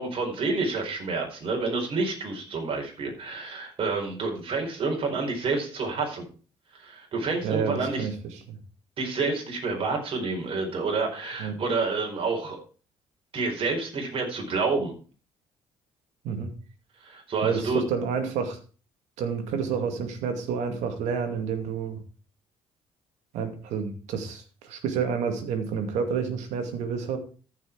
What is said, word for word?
von seelischer Schmerz, ne? Wenn du es nicht tust zum Beispiel. Ähm, du fängst irgendwann an, dich selbst zu hassen. Du fängst Ja, ja, irgendwann an, das kann dich, ich verstehen. dich selbst nicht mehr wahrzunehmen äh, oder, Ja. oder ähm, auch dir selbst nicht mehr zu glauben. Mhm. So, Und also das ist doch du, dann einfach, dann könntest du auch aus dem Schmerz so einfach lernen, indem du, ein, also das, du sprichst ja einmal eben von dem körperlichen Schmerz in gewisser